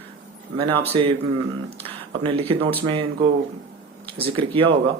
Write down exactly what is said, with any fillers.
मैंने आपसे अपने लिखित नोट्स में इनको जिक्र किया होगा।